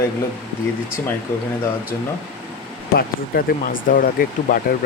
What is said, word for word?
এগুলো দিয়ে দিচ্ছি মাইক্রোওভেনে দেওয়ার জন্য। পাত্রটাতে মাছ দেওয়ার আগে একটু বাটার